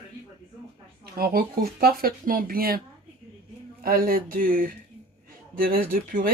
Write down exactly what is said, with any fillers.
On recouvre parfaitement bien à l'aide de, des restes de purée.